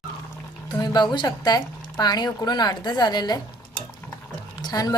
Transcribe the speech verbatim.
तुम्ही बघू शकताय पाणी उकळून अर्ध झालेलं आहे. छान